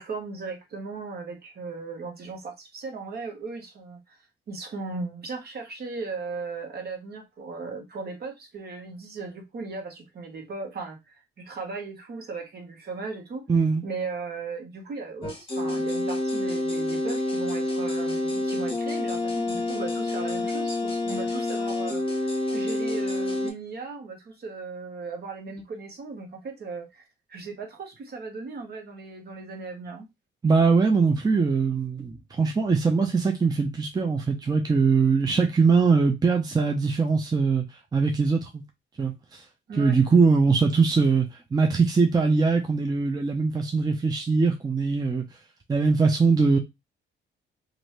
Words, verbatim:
forme directement avec euh, l'intelligence artificielle. En vrai, eux, ils sont, ils seront bien recherchés euh, à l'avenir pour euh, pour des postes, parce que ils disent du coup l'I A va supprimer des postes, enfin du travail et tout, ça va créer du chômage et tout. Mmh. Mais euh, du coup, il y a aussi, enfin, il y a une partie des, des, des postes qui vont être euh, qui vont être créés, mais du coup, on va tous faire la même chose. On va tous avoir euh, gérer euh, une I A, on va tous euh, avoir les mêmes connaissances. Donc en fait, euh, je sais pas trop ce que ça va donner en vrai dans les dans les années à venir. Hein. Bah ouais, moi non plus. euh, franchement, et ça, moi, c'est ça qui me fait le plus peur en fait. Tu vois, que chaque humain euh, perde sa différence euh, avec les autres. Tu vois. Que Ouais. du coup, euh, on soit tous euh, matrixés par l'I A, qu'on ait le- le- la même façon de réfléchir, qu'on ait euh, la même façon de